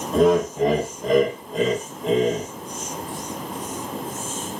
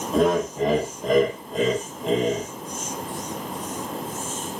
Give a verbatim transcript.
(no speech)